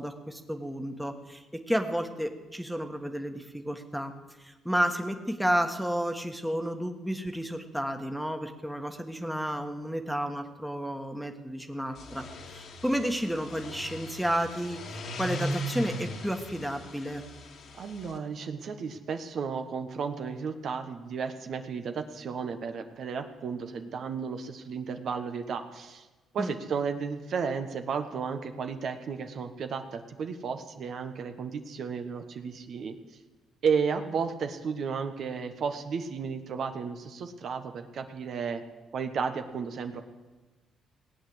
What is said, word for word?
a questo punto e che a volte ci sono proprio delle difficoltà. Ma se metti caso ci sono dubbi sui risultati, no, perché una cosa dice una un'età, un altro metodo dice un'altra. Come decidono poi gli scienziati quale datazione è più affidabile? Allora, gli scienziati spesso confrontano i risultati di diversi metodi di datazione per vedere appunto se danno lo stesso intervallo di età. Poi se ci Mh. sono delle differenze, valutano anche quali tecniche sono più adatte al tipo di fossile e anche le condizioni delle rocce vicini. E a volte studiano anche fossili simili trovati nello stesso strato per capire quali dati appunto sembrano